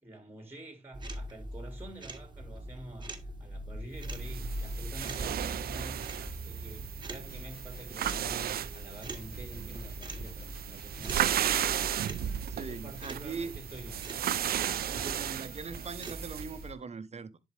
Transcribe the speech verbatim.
la molleja, hasta el corazón de la vaca lo hacemos a, a la parrilla, y por ahí las personas que prácticamente pasa que a la vaca entera tiene una parrilla para sí, aquí, estoy... aquí en España se hace lo mismo pero con el cerdo.